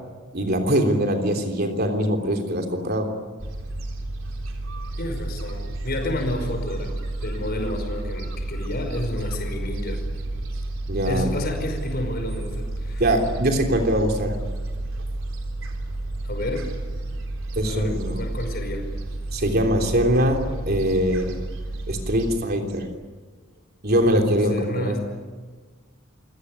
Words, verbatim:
y la puedes vender al día siguiente al mismo precio que la has comprado. Tienes razón. Mira, te he mandado foto del, del modelo más o menos que, que quería. Es una semi-ninja. Ya. Es, o sea, ese tipo de modelo me gusta. Ya, yo sé cuál te va a gustar. A ver. Es un, ¿Cuál, ¿Cuál sería? Se llama Serna eh, Street Fighter. Yo me la quería comprar.